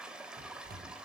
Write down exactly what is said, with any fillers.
(no speech)